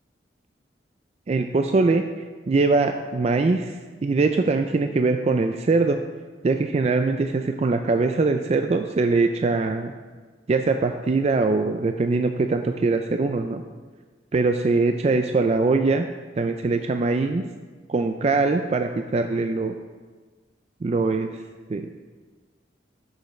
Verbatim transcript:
El pozole lleva maíz y de hecho también tiene que ver con el cerdo, ya que generalmente se hace con la cabeza del cerdo, se le echa ya sea partida o dependiendo qué tanto quiera hacer uno, ¿no? Pero se echa eso a la olla, también se le echa maíz con cal para quitarle lo, lo este,